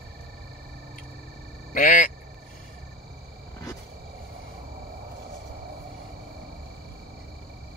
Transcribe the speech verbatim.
Meh.